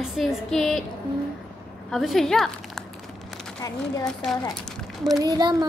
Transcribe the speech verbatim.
Xin sikit. Hmm. Habis sekejap. Tak ni dia rasa kan. Boleh lama.